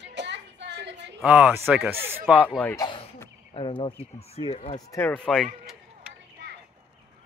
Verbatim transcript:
Oh, it's like a spotlight. I don't know if you can see it. That's terrifying.